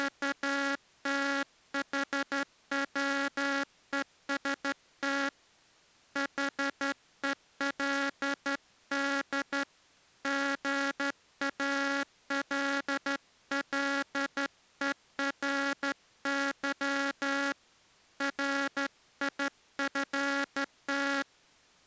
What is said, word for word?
(no speech)